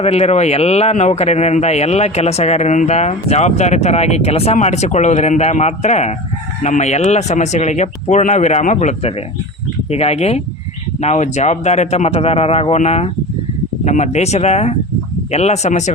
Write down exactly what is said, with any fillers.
ದಲ್ಲಿರುವ ಎಲ್ಲ ನೌಕರರಿಂದ ಎಲ್ಲ ಕೆಲಸಗಾರರಿಂದ ಜವಾಬ್ದಾರಿತರಾಗಿ ಕೆಲಸ ಮಾಡಿಸಿಕೊಳ್ಳುವುದರಿಂದ ಮಾತ್ರ ನಮ್ಮ ಎಲ್ಲ ಸಮಸ್ಯೆಗಳಿಗೆ ಪೂರ್ಣ ವಿರಾಮ ಬೀಳುತ್ತದೆ. ಹೀಗಾಗಿ ನಾವು ಜವಾಬ್ದಾರಿತ ಮತದಾರರಾಗೋಣ. ನಮ್ಮ ದೇಶದ ಎಲ್ಲ ಸಮಸ್ಯೆಗಳು